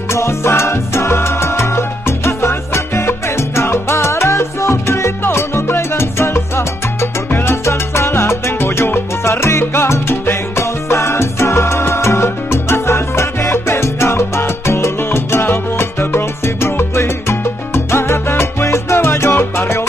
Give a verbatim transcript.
Barrio